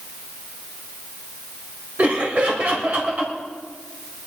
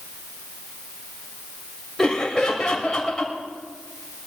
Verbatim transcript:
(no speech)